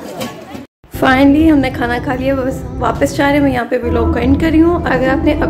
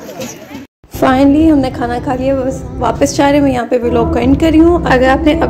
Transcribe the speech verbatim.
Finally हमने खाना खा लिया, बस वापस जा रहे हैं। मैं यहाँ पे व्लॉग का एंड कर रही हूँ। अगर आपने